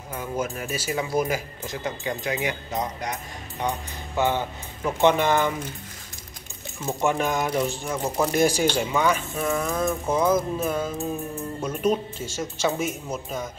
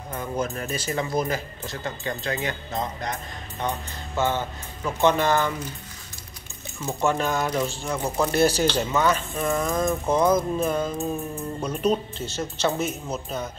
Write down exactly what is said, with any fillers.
à, nguồn đê xê năm vôn này, tôi sẽ tặng kèm cho anh em. Đó, đã. Đó. Và một con uh, một con uh, đầu một con đê xê giải mã uh, có uh, Bluetooth thì sẽ trang bị một uh,